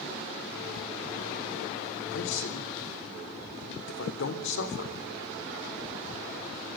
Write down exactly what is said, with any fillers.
I see. If I don't suffer,